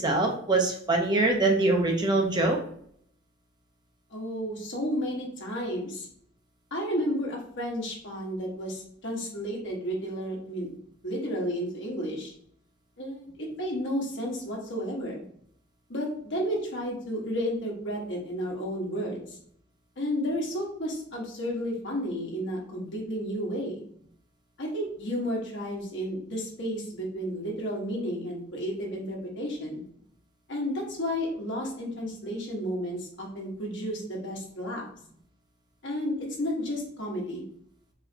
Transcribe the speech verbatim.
Itself was funnier than the original joke. Oh, so many times. I remember a French pun that was translated literal, I mean, literally into English, and it made no sense whatsoever. But then we tried to reinterpret it in our own words, and the result was absurdly funny in a completely new way. I think humor thrives in the space between literal meaning and creative interpretation. And that's why lost in translation moments often produce the best laughs. And it's not just comedy,